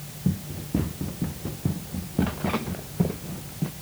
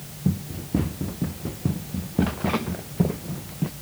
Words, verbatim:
(no speech)